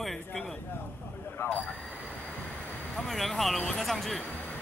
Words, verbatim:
喂，哥哥，他们人好了，我再上去。